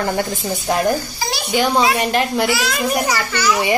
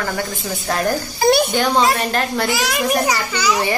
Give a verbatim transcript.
On the Christmas card. Dear Mom and Dad, Merry Christmas and Happy New Year.